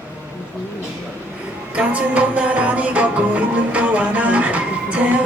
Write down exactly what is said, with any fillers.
같은 건 나란히 걷고 있는 너와 나